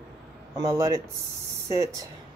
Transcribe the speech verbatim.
I'm gonna let it sit